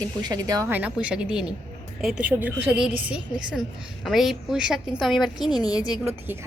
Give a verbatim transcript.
দিন পুঁই শাকে দেওয়া হয় না, পুঁই শাকে দিয়ে নিই। এই তো সবজির খোসা দিয়ে দিচ্ছি, দেখছেন। আমার এই পুঁই শাক কিন্তু আমি এবার কিনি নিয়ে যেগুলো থেকে